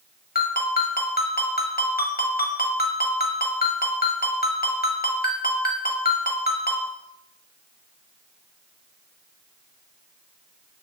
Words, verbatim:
(no speech)